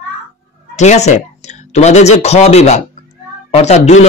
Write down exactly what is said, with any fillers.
ঠিক আছে তোমাদের যে খ বিভাগ অর্থাৎ দুই